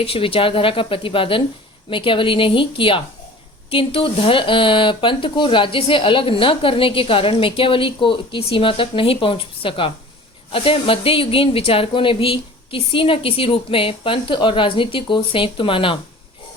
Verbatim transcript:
विचारधारा का प्रतिपादन मैकियावेली ने ही किया, किंतु धर पंथ को राज्य से अलग न करने के कारण मैकियावेली को की सीमा तक नहीं पहुंच सका। अतः मध्ययुगीन विचारकों ने भी किसी न किसी रूप में पंथ और राजनीति को संयुक्त माना।